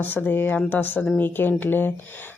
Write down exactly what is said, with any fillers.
వస్తుంది, అంత వస్తుంది, మీకేంటిలే